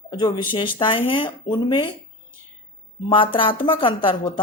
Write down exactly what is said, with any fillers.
जो विशेषताएं हैं उनमें मात्रात्मक अंतर होता